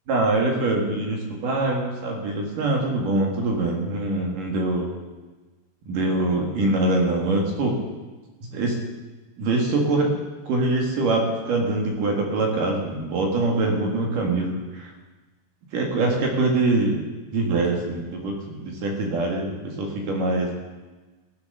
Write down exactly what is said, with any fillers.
Não, ele foi eu pedi desculpa, ah, eu não sabia. Eu disse, não, tudo bom, tudo bem. Não, não deu, deu em nada, não. Eu disse, pô, esse, vê se eu corre- corrigir esse seu hábito de ficar andando de cueca pela casa. Bota uma bermuda e uma camisa. Que é, acho que é coisa de, de velho, assim. Depois de certa idade, a pessoa fica mais